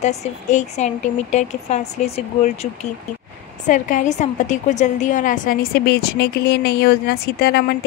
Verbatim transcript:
दीप्ता सिर्फ एक सेंटीमीटर के फासले से गोल चुकी। सरकारी संपत्ति को जल्दी और आसानी से बेचने के लिए नई योजना सीतारमण